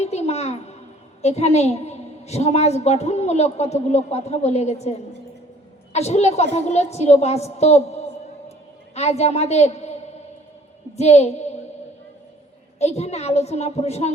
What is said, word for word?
মা এখানে সমাজ গঠনমূলক কতগুলো কথা বলে গেছেন। আসলে কথাগুলো চিরবাস্তব। আজ আমাদের যে এইখানে আলোচনা প্রসঙ্গ